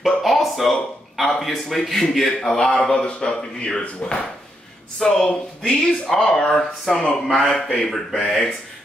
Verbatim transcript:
but also obviously can get a lot of other stuff in here as well. So these are some of my favorite bags.